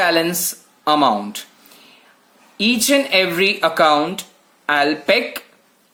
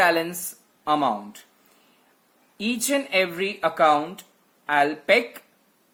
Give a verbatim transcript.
balance amount. Each and every account I'll pick